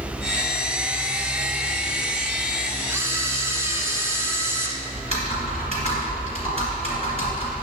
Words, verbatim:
(no speech)